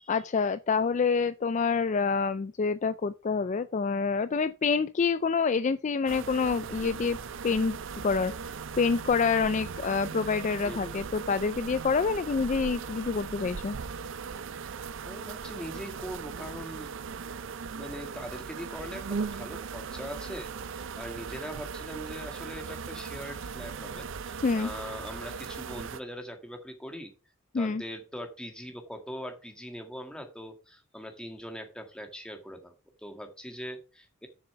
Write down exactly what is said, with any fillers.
আচ্ছা, তাহলে তোমার আহ, যেটা করতে হবে তোমার, তুমি পেন্ট কি কোনো এজেন্সি মানে কোনো ইয়ে দিয়ে পেন্ট করার পেন্ট করার অনেক প্রোভাইডাররা থাকে, তো তাদেরকে দিয়ে করাবে নাকি নিজেই কিছু করতে চাইছো? আমি ভাবছি নিজেই করবো, কারণ মানে তাদেরকে দিয়ে করালে একটা তো ভালো খরচা আছে। আর নিজেরা ভাবছিলাম যে আসলে এটা একটা শেয়ার্ড ফ্ল্যাট হবে। হুম। আহ আমরা কিছু বন্ধুরা যারা চাকরি বাকরি করি, হুম। তাদের তো আর পিজি বা কত আর পিজি নেব আমরা তো। আমরা তিনজনে একটা ফ্ল্যাট শেয়ার করে থাকবো, তো ভাবছি যে